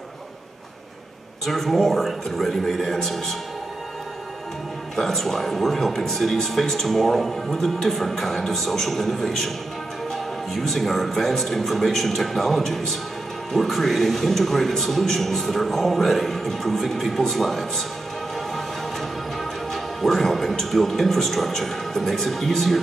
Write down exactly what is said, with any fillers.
Deserve more than ready-made answers. That's why we're helping cities face tomorrow with a different kind of social innovation. Using our advanced information technologies, we're creating integrated solutions that are already improving people's lives. We're helping to build infrastructure that makes it easier